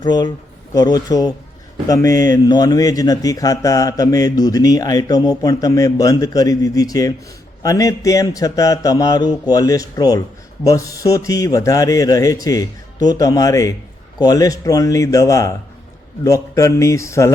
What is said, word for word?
control કરો છો, તમે નોનવેજ નથી ખાતા, તમે દૂધની આઇટમો પણ તમે બંધ કરી દીધી છે, અને તેમ છતાં તમારું કોલેસ્ટ્રોલ બસોથી વધારે રહે છે, તો તમારે કોલેસ્ટ્રોલની દવા ડૉક્ટરની સલાહ